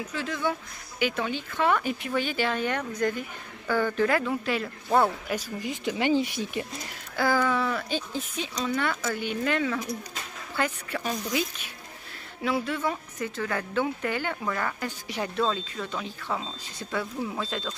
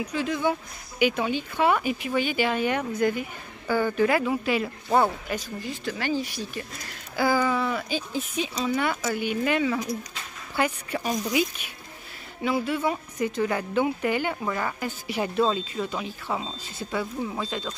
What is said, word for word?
Donc le devant est en lycra et puis vous voyez derrière vous avez euh, de la dentelle. Waouh, elles sont juste magnifiques. Euh, et ici on a les mêmes, ou presque en briques. Donc devant c'est de la dentelle. Voilà, j'adore les culottes en lycra, moi. Je sais pas vous, mais moi j'adore